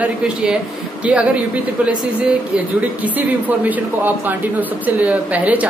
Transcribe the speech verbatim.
request ये है कि अगर यूपी ट्रिपल एस सी से जुड़ी किसी भी इंफॉर्मेशन को आप कंटिन्यू सबसे पहले